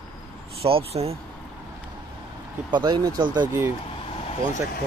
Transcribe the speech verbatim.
shops हैं कि पता ही नहीं चलता कि कौन सा